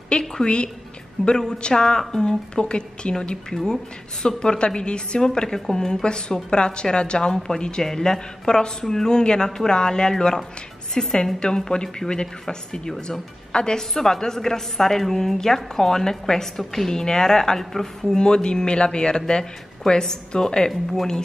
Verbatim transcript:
e qui brucia un pochettino di più, sopportabilissimo perché comunque sopra c'era già un po' di gel, però sull'unghia naturale allora si sente un po' di più ed è più fastidioso. Adesso vado a sgrassare l'unghia con questo cleaner al profumo di mela verde, questo è buonissimo.